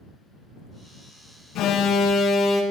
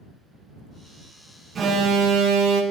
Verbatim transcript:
(no speech)